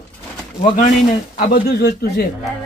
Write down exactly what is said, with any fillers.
વઘાણીને આ બધું જ વસ્તુ છે.